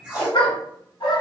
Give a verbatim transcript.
(no speech)